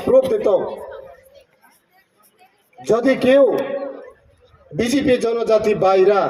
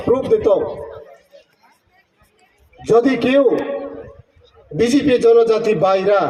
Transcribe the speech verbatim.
proof देतो যদি কেউ বিজেপি জনজাতি বাইরা